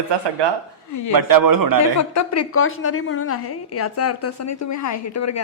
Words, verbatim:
सगळा बट्ट्याबोळ होणार आहे. फक्त प्रिकॉशनरी म्हणून आहे, याचा अर्थ असा नाही तुम्ही हाय हिटवर